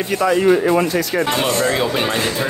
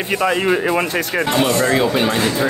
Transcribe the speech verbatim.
If you thought you, it wouldn't taste good. I'm a very open-minded person.